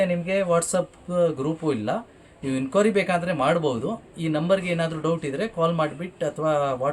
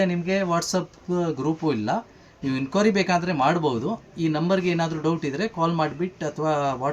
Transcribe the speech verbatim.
ನಿಮಗೆ WhatsApp group ಇಲ್ಲ, ನೀವು ಇನ್ಕ್ವೈರಿ ಬೇಕಾದರೆ ಮಾಡ್ಬೋದು. ಈ ನಂಬರ್ಗೆ ಏನಾದರೂ ಡೌಟ್ ಇದ್ದರೆ ಕಾಲ್ ಮಾಡಿಬಿಟ್ಟು ಅಥವಾ